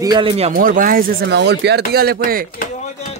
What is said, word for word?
Dígale, mi amor, bájese, se me va a golpear, dígale, pues.